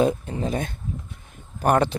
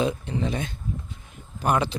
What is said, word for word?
ഇന്നലെ പാടത്ത്